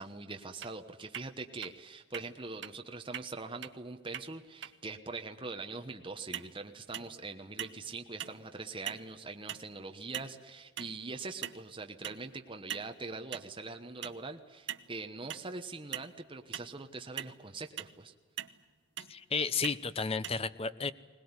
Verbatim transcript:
muy desfasado, porque fíjate que, por ejemplo, nosotros estamos trabajando con un pénsul que es, por ejemplo, del año dos mil doce, y literalmente estamos en dos mil veinticinco, ya estamos a trece años, hay nuevas tecnologías, y es eso, pues, o sea, literalmente cuando ya te gradúas y sales al mundo laboral, eh, no sales ignorante, pero quizás solo te sabes los conceptos, pues. Eh, sí, totalmente recuerdo.